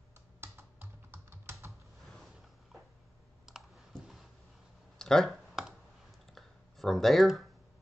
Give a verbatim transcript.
Okay. From there,